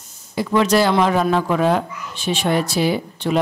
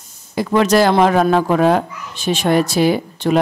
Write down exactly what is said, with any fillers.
এক পর্যায়ে আমার রান্না করা শেষ হয়েছে। চুলা